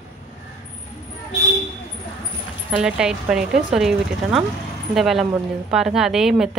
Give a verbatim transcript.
நல்லா டைட் பண்ணிவிட்டு சொருவி விட்டுட்டோன்னா இந்த வேலை முடிஞ்சது பாருங்கள். அதே மெத்தட்